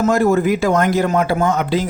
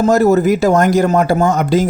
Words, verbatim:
இந்த மாதிரி ஒரு வீட்டை வாங்கிட மாட்டோமா அப்படிங்கிற